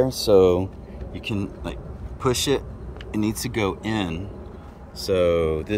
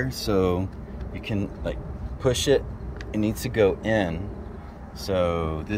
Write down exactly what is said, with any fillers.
so you can like push it. It needs to go in. So this